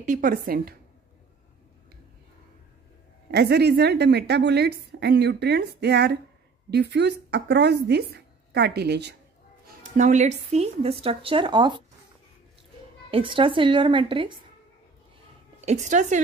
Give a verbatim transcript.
eighty percent. As a result, the metabolites and nutrients, they are diffused across this cartilage. Now let's see the structure of extracellular matrix. Extracellular